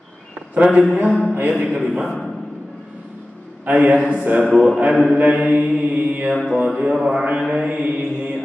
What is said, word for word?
Selanjutnya ayat yang kelima, ayahsabu an lan yaqdir alaihi